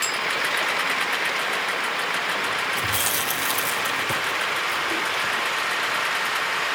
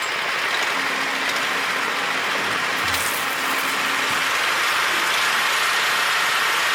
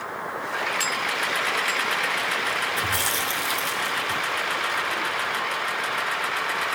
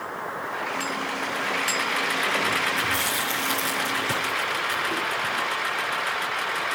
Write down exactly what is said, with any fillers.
(no speech)